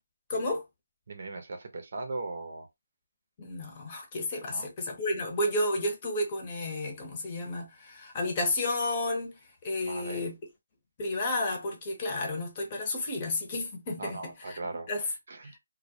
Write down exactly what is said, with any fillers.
¿Cómo? Dime, dime, ¿se hace pesado o No, ¿qué se va a hacer no? pesado? Bueno, pues yo, yo estuve con, eh, ¿cómo se llama? Habitación Vale. eh, privada, porque claro, no estoy para sufrir, así que No, no, está claro. as-